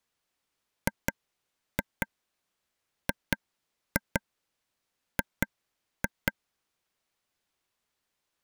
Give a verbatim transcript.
(no speech)